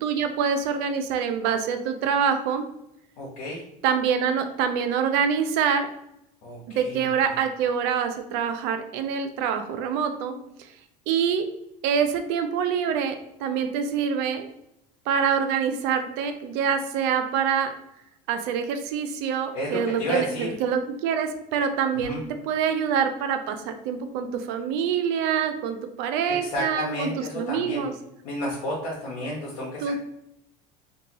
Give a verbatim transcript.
tú ya puedes organizar en base a tu trabajo, también, ano- también organizar de qué hora a qué hora vas a trabajar en el trabajo remoto y ese tiempo libre también te sirve para organizarte, ya sea para hacer ejercicio, Es lo que es que lo te iba a que, que decir. es lo que quieres, pero también Ujú. te puede ayudar para pasar tiempo con tu familia, con tu pareja, con Exactamente, tus eso también. amigos. Mis mascotas también los tengo que sacar. Tú